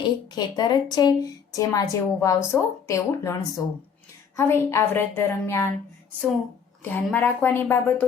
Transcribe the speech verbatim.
એક ખેતર જ છે, જેમાં જેવું વાવશો તેવું લણશો. હવે આ વ્રત દરમિયાન શું ધ્યાનમાં રાખવાની બાબતો